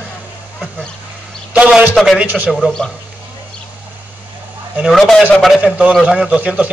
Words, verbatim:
Todo esto que he dicho es Europa. En Europa desaparecen todos los años doscientos